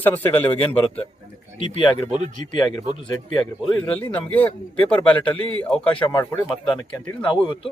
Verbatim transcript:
ಸಮಸ್ಯೆಗಳಲ್ಲಿ ಇವಾಗ ಏನು ಬರುತ್ತೆ, ಟಿ ಪಿ ಆಗಿರ್ಬೋದು, ಜಿ ಪಿ ಆಗಿರ್ಬೋದು, ಝೆಡ್ ಪಿ ಆಗಿರ್ಬೋದು, ಇದರಲ್ಲಿ ನಮಗೆ ಪೇಪರ್ ಬ್ಯಾಲೆಟ್ ಅಲ್ಲಿ ಅವಕಾಶ ಮಾಡಿಕೊಡಿ ಮತದಾನಕ್ಕೆ ಅಂತೇಳಿ ನಾವು ಇವತ್ತು